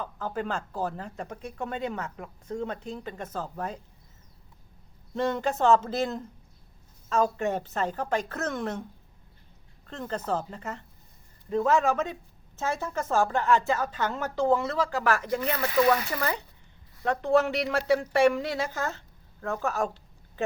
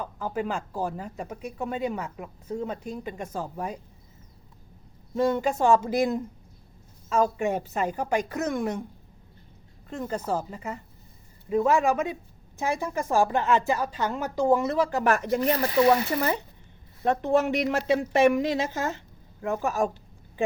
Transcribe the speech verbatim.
เอาไปหมักก่อนนะแต่ป้ากิ๊กก็ไม่ได้หมักหรอกซื้อมาทิ้งเป็นกระสอบไว้หนึ่งกระสอบดินเอาแกลบใส่เข้าไปครึ่งหนึ่งครึ่งกระสอบนะคะหรือว่าเราไม่ได้ใช้ทั้งกระสอบเราอาจจะเอาถังมาตวงหรือว่ากระบะอย่างเงี้ยมาตวงใช่ไหมเราตวงดินมาเต็มๆนี่นะคะเราก็เอา